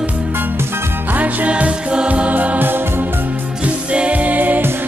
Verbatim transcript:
I just called to say